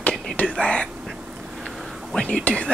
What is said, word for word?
Can you do that? When you do that,